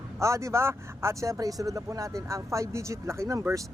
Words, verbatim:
Ah, di ba? At syempre, isunod na po natin ang five digit lucky numbers